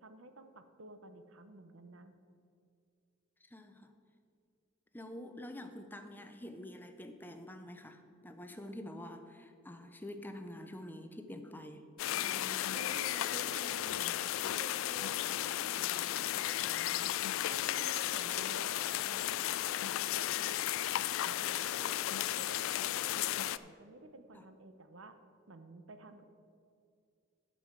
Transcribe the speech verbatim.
ทำให้ต้องปรับตัวกันอีกครั้งเหมือนกันนะ ใช่ค่ะแล้วแล้วอย่างคุณตั๊กเนี่ยเห็นมีอะไรเปลี่ยนแปลงบ้างไหมคะแบบว่าช่วงที่แบบว่าอ่าชีวิตการทำงานช่วงนี้ที่เปลี่ยนไปชีวิตการทำงานก็เป็นไปได้ตามแผนเลยค่ะแต่ว่าอย่างที่บอกอะว่าเราก็เหมือนเป็นคนทำเองแต่ว่าเหมือนไปทำ